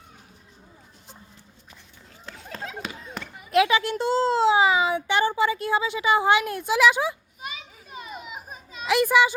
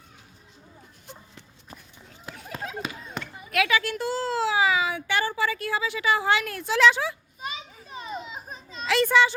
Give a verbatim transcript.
এটা কিন্তু তেরোর পরে কি হবে সেটা হয়নি। চলে আসো, এই আসো।